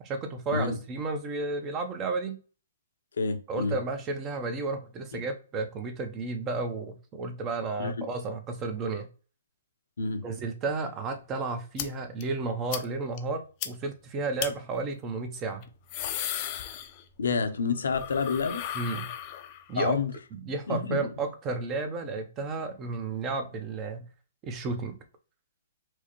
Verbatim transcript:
عشان كنت باتفرج على مم. ستريمرز بيلعبوا اللعبة دي. اوكي. فقلت مم. لما هشتري اللعبة دي، وأنا كنت لسه جايب كمبيوتر جديد بقى، وقلت بقى أنا مم. خلاص أنا هكسر الدنيا. مم. نزلتها قعدت ألعب فيها ليل نهار ليل نهار، وصلت فيها لعبة حوالي ثمانمائة ساعة. يا ثمانمائة ساعة بتلعب اللعبة؟ مم. دي أكتر عمر. دي حرفيا أكتر لعبة لعبتها من لعب ال- الشوتينج.